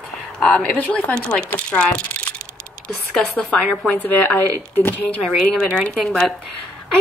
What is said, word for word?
Um, it was really fun to like describe, discuss the finer points of it. I didn't change my rating of it or anything, but